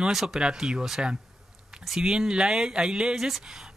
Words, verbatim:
no es operativo. O sea, si bien la, hay leyes,